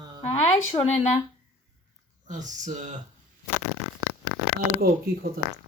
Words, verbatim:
আয় শোনে না। আচ্ছা আর কও কি কথা?